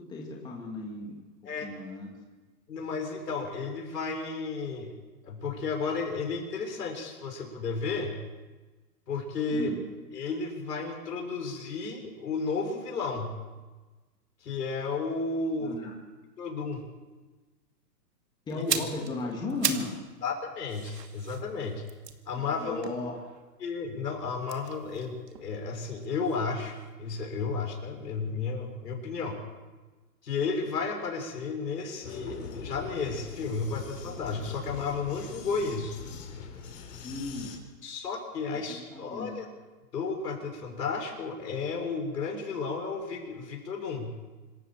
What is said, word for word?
Escutei você falando aí. É, mas então, ele vai... Porque agora ele é interessante, se você puder ver, porque hum. ele vai introduzir o novo vilão, que é o Doom. Que é o personagem Juno, né? Exatamente, exatamente. A Marvel... Oh. Não, a Marvel, é, é, assim, eu acho, isso é, eu acho, tá? Minha, minha opinião, que ele vai aparecer nesse, já nesse filme, no Quarteto Fantástico, só que a Marvel não divulgou isso. Hum. Só que a história do Quarteto Fantástico é o grande vilão, é o Victor Doom.